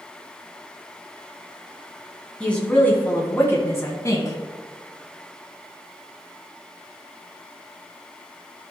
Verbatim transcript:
He is really full of wickedness, I think.